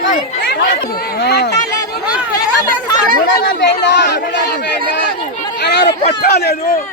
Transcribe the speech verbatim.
పట్టా లేదు